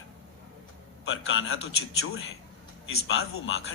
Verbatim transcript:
पर कान्हा तो चितचोर है। इस बार वो माखन